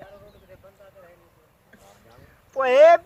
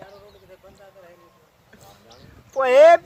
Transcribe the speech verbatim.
तो ए